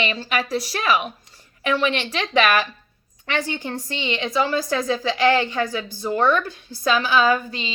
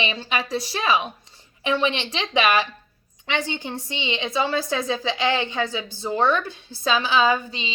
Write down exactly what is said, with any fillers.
at the shell. And when it did that, as you can see, it's almost as if the egg has absorbed some of the